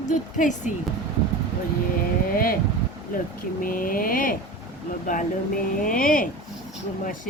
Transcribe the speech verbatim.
দুধ খাইছি। ওরে লক্ষ্মী মেয়ে, ভালো মেয়ে, ঘুমাসে।